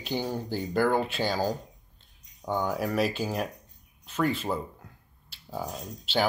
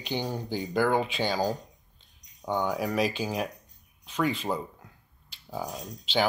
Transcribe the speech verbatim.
Taking the barrel channel uh, and making it free float. Um, sound